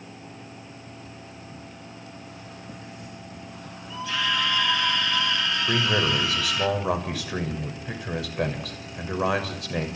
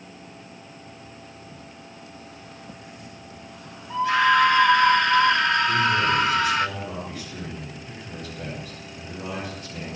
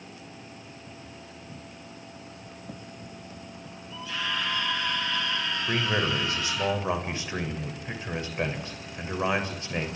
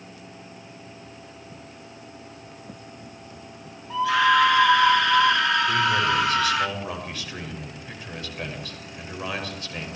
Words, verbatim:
Green River is a small rocky stream with picturesque banks and derives its name